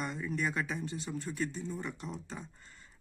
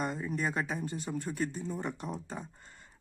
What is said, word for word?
India का time से समझो कि दिन हो रखा होता।